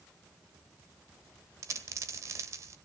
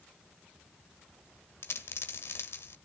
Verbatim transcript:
(no speech)